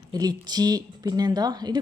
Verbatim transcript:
lychee, പിന്നെന്താ ഇത്